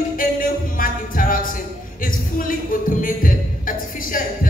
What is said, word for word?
Any human interaction is fully automated. Artificial intelligence